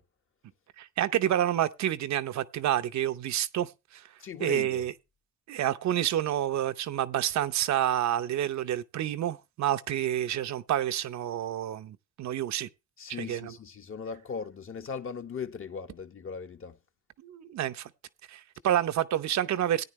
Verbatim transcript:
E anche di Paranormal Activity ne hanno fatti vari che io ho visto Sì, pure io. e, e alcuni sono eh, insomma abbastanza a livello del primo, ma altri ce ne sono un paio che sono noiosi. Cioè Sì, che, sì, sì, sì, sono d'accordo. Se ne salvano due o tre, guarda, ti dico la verità. eh, infatti. Poi l'hanno fatto, ho visto anche una versione